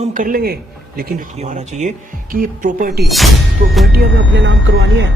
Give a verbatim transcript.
हम कर लेंगे, लेकिन ये होना चाहिए कि ये प्रॉपर्टी प्रॉपर्टी हमें अपने नाम करवानी है।